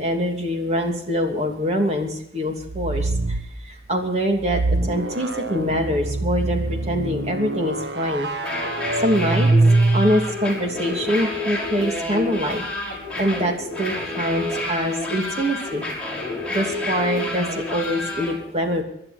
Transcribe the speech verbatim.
energy runs low or romance feels forced. I've learned that authenticity matters more than pretending everything is fine. Some nights, honest conversation replaces candlelight, and that still counts as intimacy. The spark doesn't always look glamour-